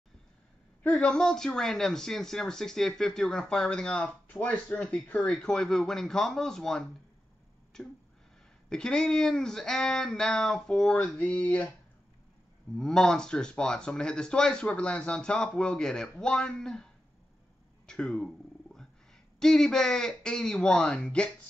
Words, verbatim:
Here we go, multi-random, C N C number sixty-eight fifty. We're going to fire everything off twice during the Curry Koivu winning combos. One, two. The Canadians, and now for the monster spot. So I'm going to hit this twice. Whoever lands on top will get it. One, two. D D Bay eighty-one gets